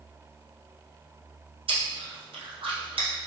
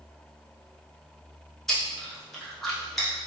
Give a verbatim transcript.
(no speech)